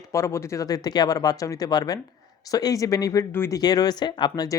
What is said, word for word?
পরবর্তীতে তাদের থেকে আবার বাচ্চাও নিতে পারবেন। সো এই যে বেনিফিট দুই দিকেই রয়েছে, আপনার যে